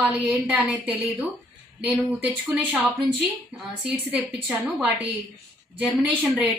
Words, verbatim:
వాళ్ళు ఏంటి అనేది తెలియదు. నేను తెచ్చుకునే షాప్ నుంచి సీడ్స్ తెప్పించాను. వాటి జర్మినేషన్ రేట్